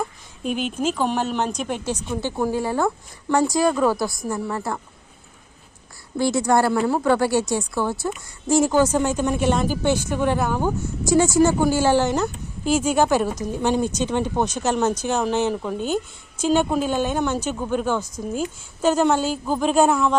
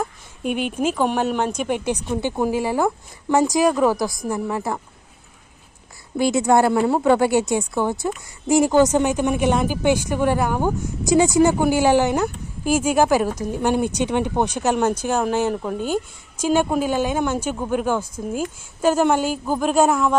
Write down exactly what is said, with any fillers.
వీటిని కొమ్మలు మంచిగా పెట్టేసుకుంటే కుండీలలో మంచిగా గ్రోత్ వస్తుంది అన్నమాట. వీటి ద్వారా మనము ప్రొపగేట్ చేసుకోవచ్చు. దీనికోసం అయితే మనకి ఎలాంటి పెస్ట్లు కూడా రావు. చిన్న చిన్న కుండీలలో అయినా ఈజీగా పెరుగుతుంది. మనం ఇచ్చేటువంటి పోషకాలు మంచిగా ఉన్నాయనుకోండి, చిన్న కుండీలలో అయినా మంచిగా గుబురుగా వస్తుంది. తర్వాత మళ్ళీ గుబురుగా రావాలి